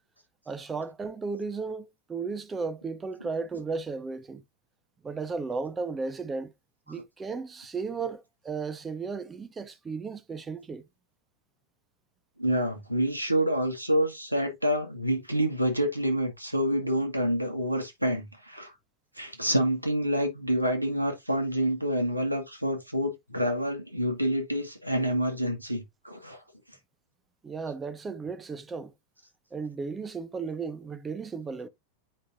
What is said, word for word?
A short-term tourism tourist uh, people try to rush everything, but as a long-term resident, we can savor uh, savor each experience patiently. Yeah, we should also set a weekly budget limit so we don't under overspend. Something like dividing our funds into envelopes for food, travel, utilities, and emergency. Yeah, that's a great system. And daily simple living with daily simple living.